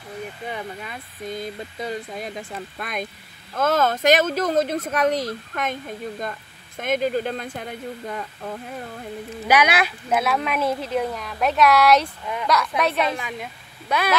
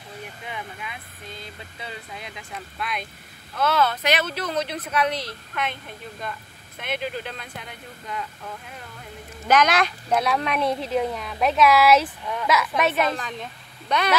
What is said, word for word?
Oh iya ke, makasih. Betul, saya udah sampai. Oh, saya ujung, ujung sekali. Hai, hai juga. Saya duduk dengan Sarah juga. Oh, hello, hello juga. Dah lah, dah lama nih videonya. Bye guys. Uh, bye, bye guys. Ya. Bye.